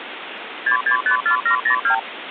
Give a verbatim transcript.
(no speech)